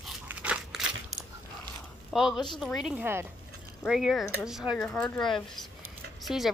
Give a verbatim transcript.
Oh, this is the reading head. Right here. This is how your hard drive sees everything.